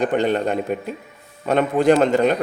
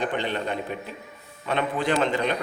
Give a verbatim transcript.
పళ్ళెంలో కానీ పెట్టి మనం పూజా మందిరంలో